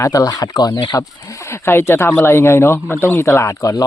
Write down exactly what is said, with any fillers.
หาตลาดก่อนนะครับใครจะทำอะไรยังไงเนาะมันต้องมีตลาดก่อน